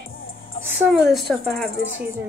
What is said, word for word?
some of the stuff I have this season.